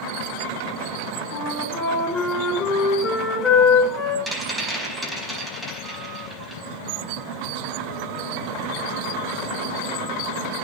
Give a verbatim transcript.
(no speech)